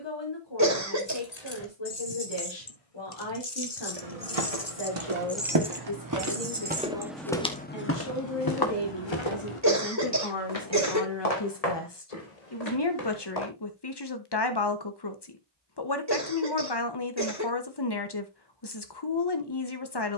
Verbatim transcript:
Go in the corner and take turns licking the dish while I see company, said Joe, discussing his small treat and shouldering the baby as he presented arms in honor of his guest. It was mere butchery with features of diabolical cruelty, but what affected me more violently than the horrors of the narrative was his cool and easy recital